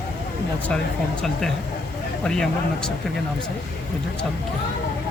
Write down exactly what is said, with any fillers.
बहुत सारे फॉर्म चलते हैं और ये हम लोग नक्सर के नाम से प्रोजेक्ट चालू किया है।